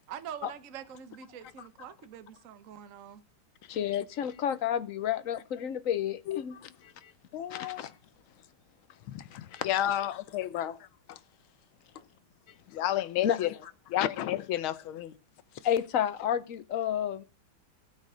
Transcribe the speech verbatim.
I know when I get back on this bitch at ten o'clock, it better be something going on. Yeah, at ten o'clock, I'll be wrapped up, put in the bed. Y'all, okay, bro. Y'all ain't messy enough. Y'all ain't messy enough for me. Hey, Ty, argue, uh,